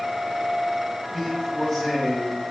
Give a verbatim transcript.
He was a